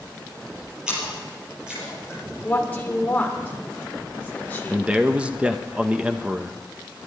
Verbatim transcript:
"What do you want?" said And she. there was death on the emperor.